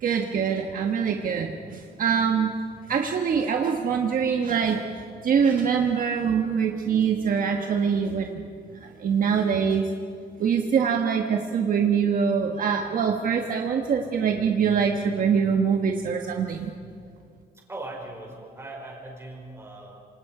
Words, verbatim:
Good, good. I'm really good. Um, actually, I was wondering, like, do you remember when we were kids, or actually when uh, in nowadays we used to have like a superhero? Uh, well, first I want to ask you, like, if you like superhero movies or something.